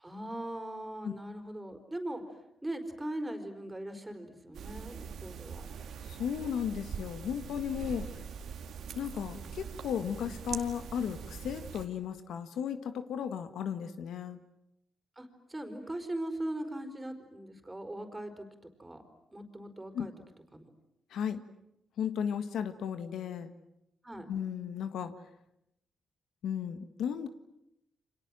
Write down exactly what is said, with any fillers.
ああ、なるほど。でも、ね、使えない自分がいらっしゃるんですよね、一方では。そうなんですよ。本当にもう、なんか結構昔からある癖と言いますか、そういったところがあるんですね。あ、じゃあ昔もそんな感じなんですか？お若い時とか、もっともっと若い時とかも。はい。本当におっしゃる通りで、はい。うん、なんか、うん、なん